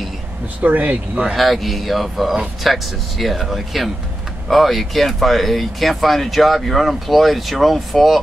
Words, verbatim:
Mister Hagee, yeah. Or Hagee of uh, of Texas, yeah, like him. Oh, you can't find you can't find a job. You're unemployed. It's your own fault.